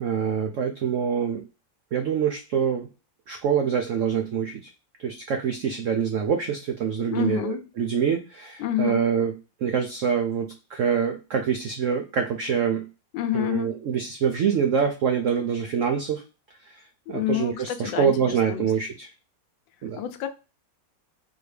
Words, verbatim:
Э, поэтому я думаю, что школа обязательно должна этому учить. То есть как вести себя, не знаю, в обществе, там, с другими Мгм. людьми. Мгм. Э, мне кажется, вот к как вести себя, как вообще, Мгм м, мгм. вести себя в жизни, да, в плане даже даже финансов. А, тоже, мне Ну, кажется, кстати, да, школа должна интересная этому мысль. учить. А Да. вот ска